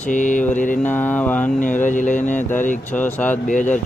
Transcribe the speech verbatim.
પછી વરીરીના વાહનની હરાજી લઈને તારીખ છ સાત બે હજાર